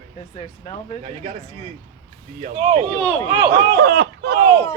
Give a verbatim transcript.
Is there smell vision? Now you got to see the uh, oh, video. Oh! Oh! Oh! Oh!